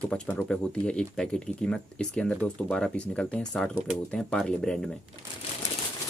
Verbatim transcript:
तो पचपन रुपये होती है एक पैकेट की कीमत। इसके अंदर दोस्तों बारह पीस निकलते हैं, साठ रुपये होते हैं पार्ले ब्रांड में।